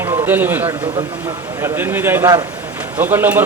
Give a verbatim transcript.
పద్దెనిమిది token number